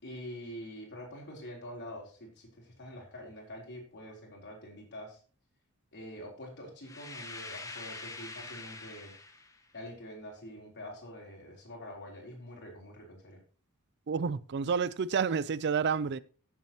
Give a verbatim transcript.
Y, pero lo puedes conseguir en todos lados. Si, si, te, si estás en la, en la calle, puedes encontrar tienditas eh, o puestos chicos donde vas a poder conseguir fácilmente alguien que venda así un pedazo de, de sopa paraguaya. Y es muy rico, muy rico, en serio. Uh, con solo escuchar me has hecho dar hambre.